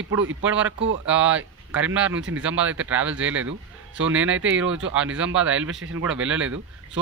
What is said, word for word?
ఇప్పుడు ఇప్పటి వరకు కరీంనగర్ నుంచి నిజామాబాద్ అయితే ట్రావెల్ చేయలేదు. సో నేనైతే ఈరోజు ఆ నిజామాబాద్ రైల్వే స్టేషన్ కూడా వెళ్ళలేదు. సో